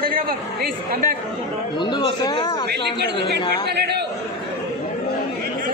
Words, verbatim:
please come back ముందు వస్తే